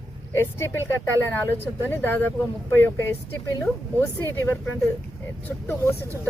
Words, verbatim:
ఎస్టీపీలు కట్టాలనే ఆలోచనతో దాదాపుగా ముప్పై ఒక్క ఎస్టీపీలు మూసీ రివర్ ఫ్రంట్ చుట్టూ మూసి చుట్టూ